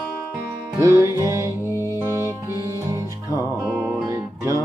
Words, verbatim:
The Yankees call it done.